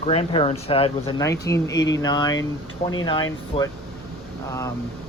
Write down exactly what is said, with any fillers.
grandparents had was a nineteen eighty-nine twenty-nine foot um,